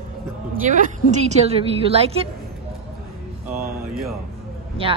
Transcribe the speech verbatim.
Give a detailed review. You like it? Uh, yeah. Yeah.